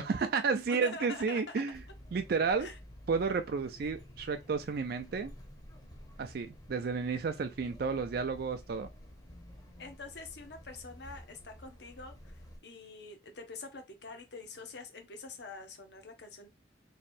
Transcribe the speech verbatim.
Sí, es que sí. Literal, puedo reproducir Shrek dos en mi mente. Así, desde el inicio hasta el fin, todos los diálogos, todo. Entonces, si una persona está contigo y te empieza a platicar y te disocias, empiezas a sonar la canción